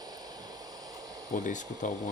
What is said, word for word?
poder escutar alguma